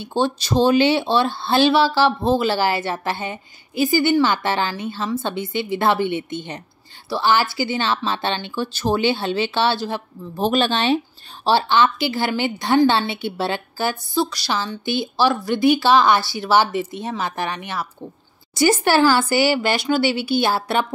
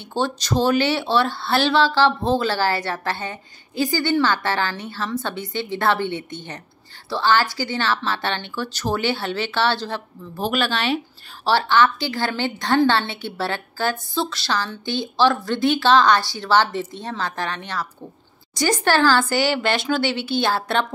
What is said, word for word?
को छोले और हलवा का भोग लगाया जाता है। इसी दिन माता रानी हम सभी से विदा भी लेती है। तो आज के दिन आप माता रानी को छोले हलवे का जो है भोग लगाएं और आपके घर में धन धान्य की बरकत, सुख, शांति और वृद्धि का आशीर्वाद देती है माता रानी आपको। जिस तरह से वैष्णो देवी की यात्रा